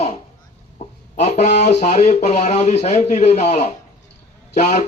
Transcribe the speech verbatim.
ਆਪਣਾ ਸਾਰੇ ਪਰਿਵਾਰਾਂ ਦੀ ਸਹਿਮਤੀ ਦੇ ਨਾਲ ਚਾਰ